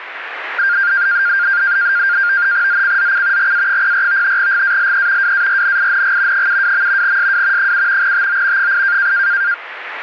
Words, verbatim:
(no speech)